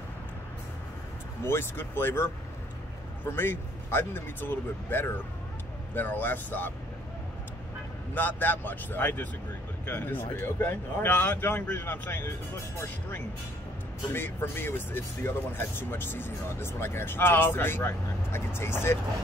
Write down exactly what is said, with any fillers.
Moist, good flavor. For me, I think the meat's a little bit better than our last stop. Not that much, though. I disagree, but go ahead. You disagree, okay. All right. No, the only reason I'm saying it, it looks more stringy. For me, for me, it was it's the other one had too much seasoning on it. This one I can actually taste oh, okay, the meat. Right, right. I can taste it.